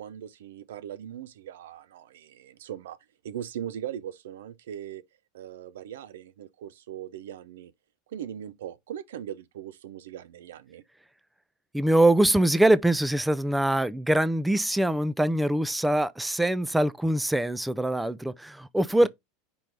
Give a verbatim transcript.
Quando si parla di musica, no, ehm, insomma, i gusti musicali possono anche, uhm, variare nel corso degli anni. Quindi dimmi un po', com'è cambiato il tuo gusto musicale negli anni? Il mio gusto musicale penso sia stata una grandissima montagna russa senza alcun senso tra l'altro. O for